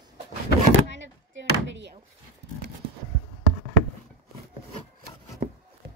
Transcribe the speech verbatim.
I'm kind of doing a video.